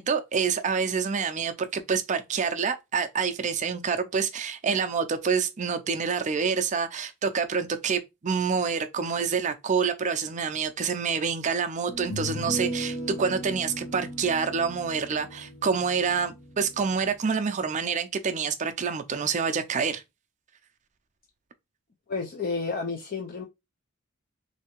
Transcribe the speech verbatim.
Es a veces me da miedo porque pues parquearla, a, a diferencia de un carro, pues en la moto pues no tiene la reversa, toca de pronto que mover como desde la cola, pero a veces me da miedo que se me venga la moto, entonces no sé, tú cuando tenías que parquearla o moverla, cómo era, pues cómo era como la mejor manera en que tenías para que la moto no se vaya a caer. Pues eh, a mí siempre